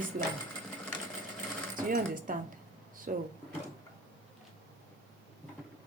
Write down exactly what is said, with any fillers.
this line. Do you understand? So